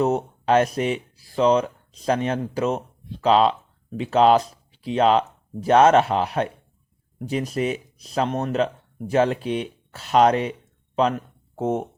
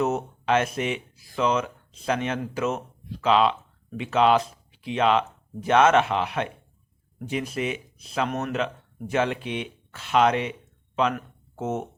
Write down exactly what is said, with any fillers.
तो ऐसे सौर संयंत्रों का विकास किया जा रहा है जिनसे समुद्र जल के खारेपन को